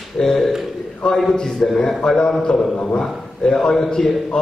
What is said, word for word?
e, aygıt izleme, alarm tanımlama, e, IoT